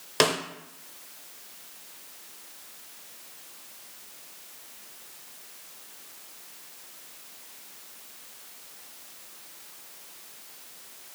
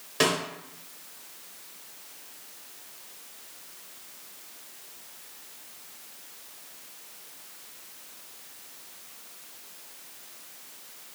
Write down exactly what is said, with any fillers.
(no speech)